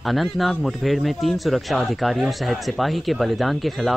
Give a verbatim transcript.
अनंतनाग मुठभेड़ में तीन सुरक्षा अधिकारियों सहित सिपाही के बलिदान के खिलाफ